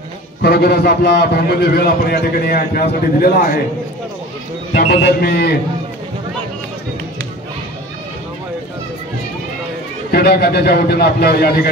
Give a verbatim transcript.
खरोखरच आपला बहुमूल्य वेळ आपण या ठिकाणी या खेळासाठी दिलेला आहे, त्याबद्दल मी क्रीडा खात्याच्या वतीनं आपलं या ठिकाणी